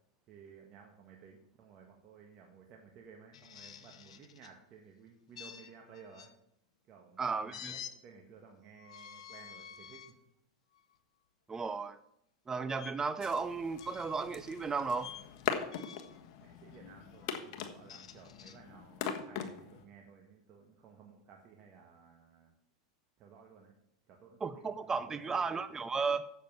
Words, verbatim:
thì ở nhà cũng có máy tính, xong rồi bọn tôi nhỏ ngồi xem người chơi game ấy, xong rồi bật một ít nhạc trên cái Windows Media Player ấy, kiểu à, tên ngày xưa xong rồi nghe quen rồi thấy thích. Đúng rồi. Và nhạc Việt Nam, thế ông có theo dõi nghệ sĩ Việt Nam nào không? Nghệ sĩ Việt Nam tôi làm kiểu mấy bài nào tôi nghe thôi, tôi cũng không hâm mộ ca sĩ hay là theo dõi luôn ấy. Kiểu tôi không, không có cảm tình với ai luôn, kiểu uh,